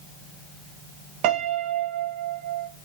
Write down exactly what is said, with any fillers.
(no speech)